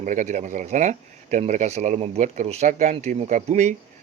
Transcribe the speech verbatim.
Mereka tidak masuk laksana dan mereka selalu membuat kerusakan di muka bumi